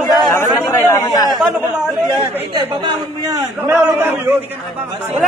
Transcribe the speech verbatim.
Paano ko makakaliyan? Babawan mo yan.